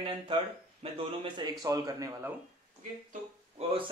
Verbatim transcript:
And third मैं दोनों में से एक सॉल्व करने वाला हूँ। ओके, तो